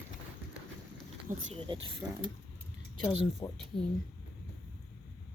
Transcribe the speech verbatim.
Let's see what it's from. twenty fourteen.